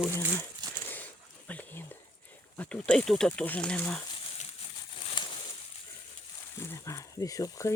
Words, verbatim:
Блін. А тут і тут теж нема. Нема. Веселка.